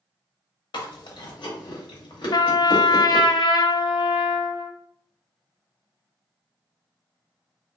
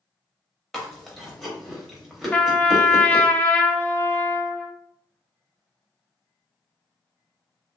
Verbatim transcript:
(no speech)